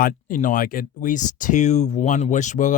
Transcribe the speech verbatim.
You know, like at least two, one which will